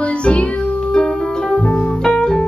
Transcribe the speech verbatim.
was you.